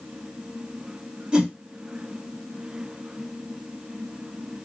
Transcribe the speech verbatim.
(no speech)